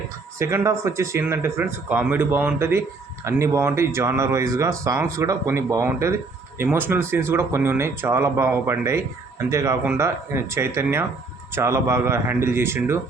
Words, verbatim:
Second half వచ్చేసి ఏంటంటే friends comedy బాగుంటుంది, అన్నీ బాగుంటాయి. జానర్ వైజ్గా సాంగ్స్ కూడా కొన్ని బాగుంటుంది, ఎమోషనల్ సీన్స్ కూడా కొన్ని ఉన్నాయి, చాలా బాగా పడ్డాయి. అంతేకాకుండా చైతన్య చాలా బాగా హ్యాండిల్ చేసిండు.